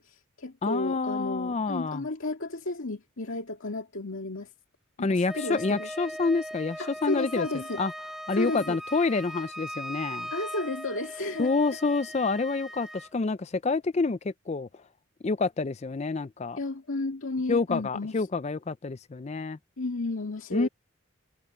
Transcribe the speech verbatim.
結あ構、あの、うん、あんまあ。り退屈せずに見られたかなって思います。なんかあの、役所しっとりはしてる。役所さんですか？役所あ、さんが出そうですてるやつですか？そうです。あ、あれ良かった。あの、そうです。トイレの話ですよね。あ、そうですそうです。そうそうそう、あれは良かった。しかもなんか世界的にも結構良かったですよね。なんか、いや、ほんとに、うん、評価がおもし評価が良かったですよね。うん、面うん。白い